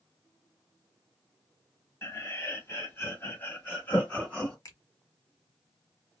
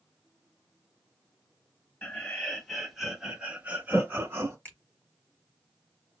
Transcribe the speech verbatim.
(no speech)